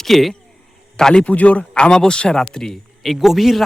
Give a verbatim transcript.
কে কালী পুজোর আমাবস্যা রাত্রি, এই গভীর